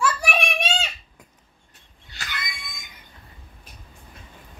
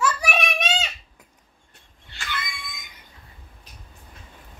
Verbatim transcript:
Papa Rana.